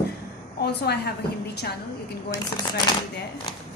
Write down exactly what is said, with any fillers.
Also, I have a Hindi channel. You can go and subscribe me there.